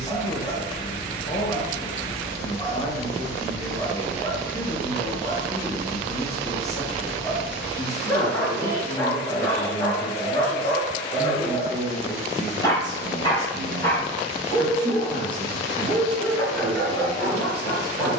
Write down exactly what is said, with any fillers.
The two classes connect. Both are good access to